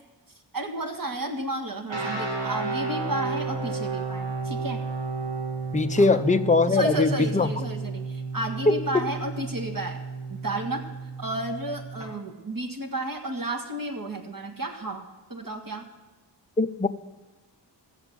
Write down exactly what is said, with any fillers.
अरे बहुत आसान है यार, दिमाग लगा थोड़ा सा। आगे भी पा है और पीछे भी पा है, ठीक है? पीछे भी पा है और आगे भी पा है। आगे भी पा है और पीछे भी पा है, दारू ना, और बीच में पा है और लास्ट में वो है तुम्हारा क्या? हाँ, तो बताओ क्या?